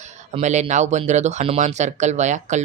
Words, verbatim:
ಆಮೇಲೆ ನಾವು ಬಂದಿರೋದು ಹನುಮಾನ್ ಸರ್ಕಲ್ ವಯಾ ಕಲ್